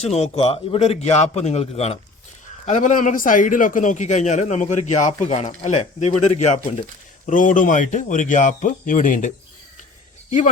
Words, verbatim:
നോക്കുക, ഇവിടെ ഒരു ഗ്യാപ്പ് നിങ്ങൾക്ക് കാണാം. അതേപോലെ നമുക്ക് സൈഡിലൊക്കെ നോക്കിക്കഴിഞ്ഞാൽ നമുക്കൊരു ഗ്യാപ്പ് കാണാം അല്ലേ. ഇത് ഇവിടെ ഒരു ഗ്യാപ്പ് ഉണ്ട്, റോഡുമായിട്ട് ഒരു ഗ്യാപ്പ് ഇവിടെയുണ്ട്.